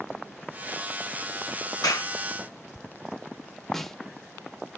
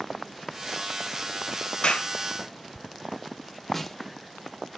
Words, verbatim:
(no speech)